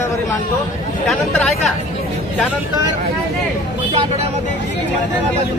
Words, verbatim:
मानतो. त्यानंतर ऐका, त्यानंतर पुढच्या आठवड्यामध्ये